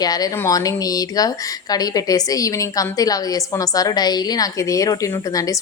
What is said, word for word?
Carrier morning నీట్గా కడిగి పెట్టేస్తే ఈవినింగ్ అంతా ఇలాగ చేసుకొని వస్తారు. డైలీ నాకు ఇదే రొటీన్ ఉంటుందండి.